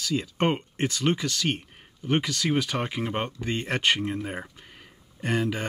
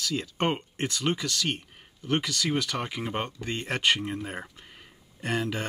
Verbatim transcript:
see it. Oh, it's Lucas C. Lucas C was talking about the etching in there. And uh,